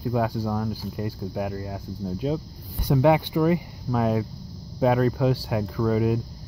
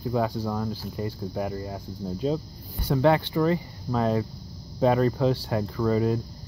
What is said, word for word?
Two glasses on just in case, because battery acid's no joke. Some backstory: my battery post had corroded